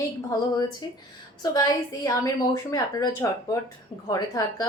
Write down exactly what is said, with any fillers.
অনেক ভালো হয়েছে। সো গাইস, এই আমের মৌসুমে আপনারা ঝটপট ঘরে থাকা